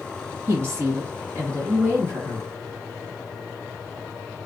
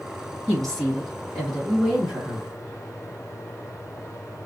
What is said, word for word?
He was seated, evidently waiting for her.